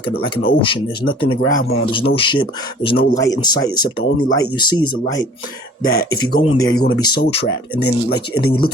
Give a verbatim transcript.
like an ocean. There's nothing to grab on. There's no ship. There's no light in sight, except the only light you see is the light that if you go in there, you're going to be soul trapped. And then like, and then you look